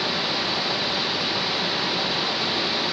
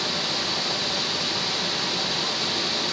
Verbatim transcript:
(no speech)